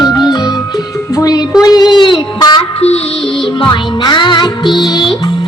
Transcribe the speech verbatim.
বুলবুল পাখি ময়নাটি